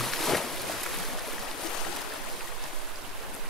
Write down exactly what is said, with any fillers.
(no speech)